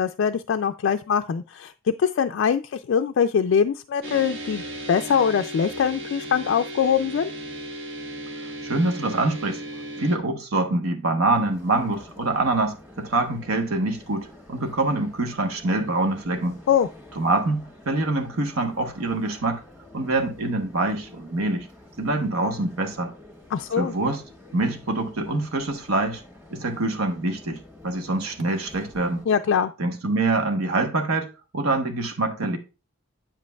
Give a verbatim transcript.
Das werde ich dann auch gleich machen. Gibt es denn eigentlich irgendwelche Lebensmittel, die besser oder schlechter im Kühlschrank aufgehoben sind? Schön, dass du das ansprichst. Viele Obstsorten wie Bananen, Mangos oder Ananas vertragen Kälte nicht gut und bekommen im Kühlschrank schnell braune Flecken. Oh, Tomaten verlieren im Kühlschrank oft ihren Geschmack und werden innen weich und mehlig. Sie bleiben draußen besser. ach Für so. Wurst, Milchprodukte und frisches Fleisch ist der Kühlschrank wichtig, weil sie sonst schnell schlecht werden. Ja klar. Denkst du mehr an die Haltbarkeit oder an den Geschmack der Lebensmittel?